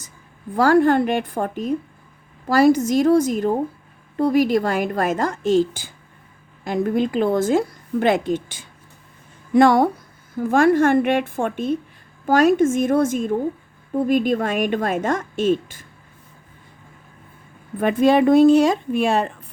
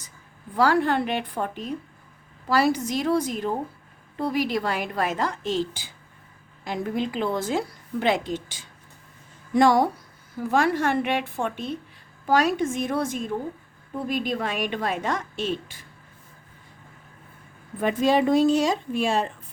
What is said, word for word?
one hundred forty point zero zero to be divided by the eight, and we will close in bracket. Now one hundred forty point zero zero to be divided by the eight. What we are doing here? We are